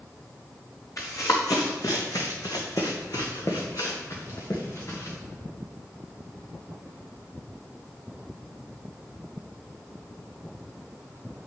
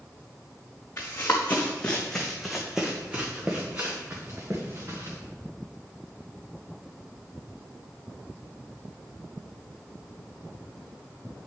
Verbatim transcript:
(no speech)